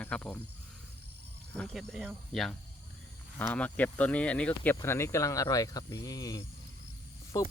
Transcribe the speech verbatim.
นะครับผมมาเก็บได้ยังยังอ่ามาเก็บตัวนี้อันนี้ก็เก็บขนาดนี้กำลังอร่อยครับนี่